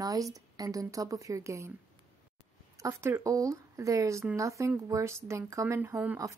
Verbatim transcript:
and on top of your game. After all, there is nothing worse than coming home after